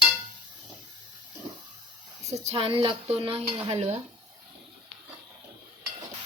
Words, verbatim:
असं छान लागतो ना हे हलवा.